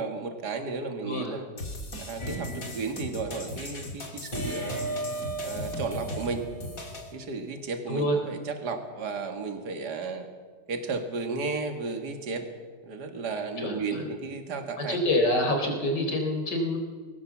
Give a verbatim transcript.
Một cái nữa là mình nghĩ là à, cái học trực tuyến thì đòi hỏi cái cái, cái sự uh, chọn lọc của mình, cái sự ghi chép của mình phải chắt lọc và mình phải uh, kết hợp vừa nghe vừa ghi chép rất là nhuần nhuyễn những cái thao tác Nói chung này. để là học trực tuyến thì trên trên